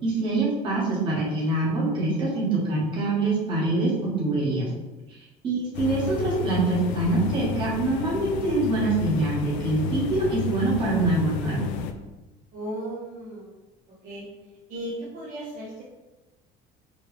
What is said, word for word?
Y si hay espacios para que el agua crezca sin tocar cables, paredes o tuberías. Y si ves otras plantas sanas cerca, normalmente es buena señal de que el sitio es bueno para un árbol nuevo. Oh, okey. ¿Y qué podría hacerse